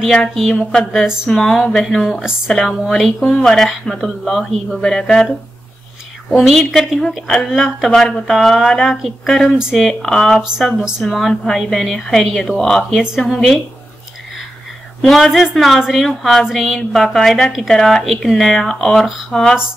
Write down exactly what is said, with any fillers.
दिया की मुक़द्दस माँ बहनों, अस्सलामु अलैकुम व रहमतुल्लाहि व बरकातुहू। उम्मीद करती हूँ कि अल्लाह तबारक व तआला के करम से आप सब मुसलमान भाई बहनें खैरियत व आफियत से होंगे। मुअज़्ज़ज़ नाज़रीन हाज़रीन, बाकायदा की तरह एक नया और ख़ास